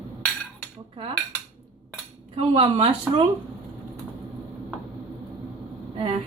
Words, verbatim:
Okay. Kan waa mushroom. Eh